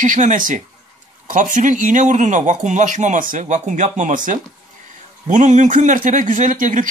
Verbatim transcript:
şişmemesi, kapsülün iğne vurduğunda vakumlaşmaması, vakum yapmaması, bunun mümkün mertebe güzellikle girip